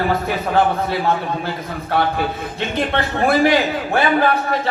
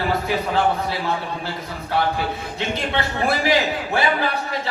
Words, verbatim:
नमस्ते सदा वसले मातृभूमि के संस्कार थे, जिनकी पृष्ठभूमि में वयम राष्ट्र